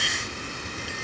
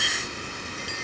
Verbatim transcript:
(no speech)